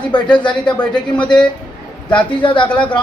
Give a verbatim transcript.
जी बैठक झाली त्या बैठकीमध्ये जातीचा दाखला